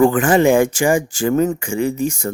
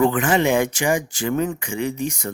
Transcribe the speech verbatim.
उघडा न्यायाच्या जमीन खरेदी